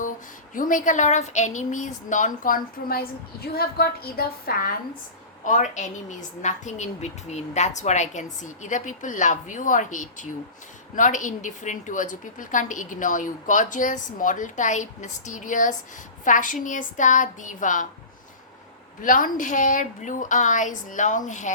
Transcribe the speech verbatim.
So you make a lot of enemies, non-compromising. You have got either fans or enemies, nothing in between. That's what I can see. Either people love you or hate you, not indifferent towards you. People can't ignore you. Gorgeous, model type, mysterious, fashionista, diva. Blonde hair, blue eyes, long hair.